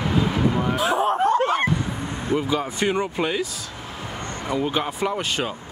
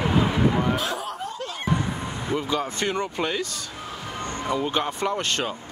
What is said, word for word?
We've got a funeral place and we've got a flower shop.